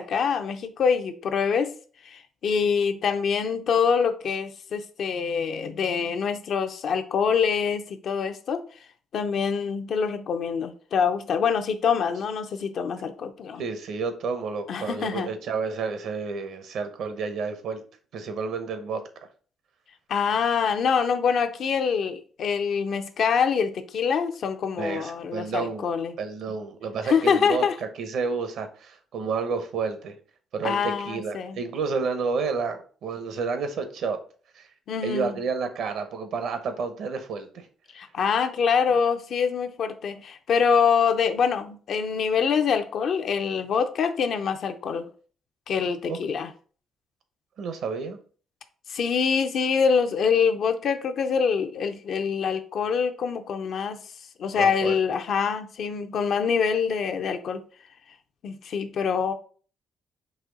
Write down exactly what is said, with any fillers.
acá a México y pruebes. Y también todo lo que es este de nuestros alcoholes y todo esto, también te lo recomiendo. Te va a gustar. Bueno, si tomas, ¿no? No sé si tomas alcohol, pero Sí, sí, yo tomo, loco, yo he echado ese, ese, ese alcohol de allá de fuerte, principalmente el vodka. Ah, no, no, bueno, aquí el, el mezcal y el tequila son Es, como los perdón, alcoholes. perdón. Lo que pasa es que el vodka aquí se usa como algo fuerte, pero el Ah, tequila, e sí. incluso en la novela, cuando se dan esos shots, ellos Ujú. agrían la cara, porque para, hasta para ustedes es fuerte. Ah, claro, sí es muy fuerte. Pero de, bueno, en niveles de alcohol, el vodka tiene más alcohol que el Ok, tequila. no lo sabía. Sí, sí, de los, el vodka creo que es el, el, el alcohol como con más, o sea, Más el, fuerte. ajá, sí, con más nivel de, de alcohol. Sí, pero